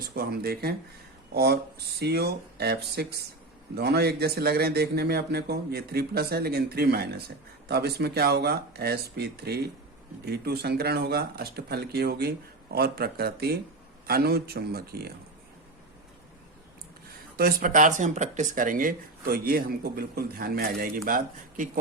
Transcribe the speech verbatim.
इसको हम देखें, और सी ओ एफ सिक्स दोनों एक जैसे लग रहे हैं देखने में अपने को। ये थ्री प्लस है लेकिन थ्री माइनस है, तो अब इसमें क्या होगा, S P three D to संकरण होगा, अष्टफल की होगी और प्रकृति अनुचुंबकीय होगी। तो इस प्रकार से हम प्रैक्टिस करेंगे तो ये हमको बिल्कुल ध्यान में आ जाएगी बात कि